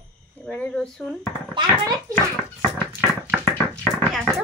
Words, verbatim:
এবারে রসুন, তারপরে পেঁয়াজ। পেঁয়াজটা